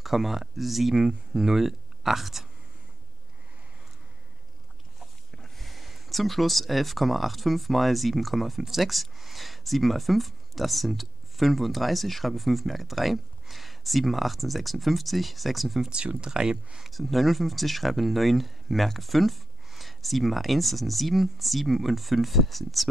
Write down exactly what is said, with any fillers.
Komma sieben null acht. Zum Schluss elf Komma fünfundachtzig mal sieben Komma sechsundfünfzig. sieben mal fünf, das sind fünfunddreißig, schreibe fünf, merke drei. sieben mal acht sind sechsundfünfzig, sechsundfünfzig und drei sind neunundfünfzig, schreibe neun, merke fünf. sieben mal eins, das sind sieben, sieben und fünf sind zwölf.